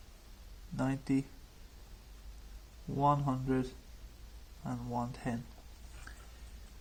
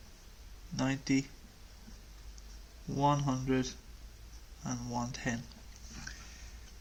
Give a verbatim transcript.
ninety, one hundred, and one ten.